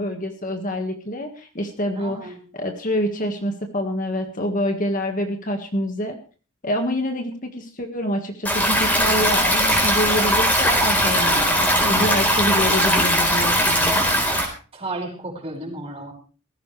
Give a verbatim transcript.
bölgesi özellikle. İşte bu Aa, e, Trevi Çeşmesi falan, evet, o bölgeler ve birkaç müze. E, ama yine de gitmek istiyorum açıkçası. Çünkü İtalya görülebilecek çok fazla yer var. E, Diğer şehirlere de gidebiliriz bu şekilde. tarih kokuyor değil mi oralar?